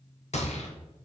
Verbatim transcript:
(no speech)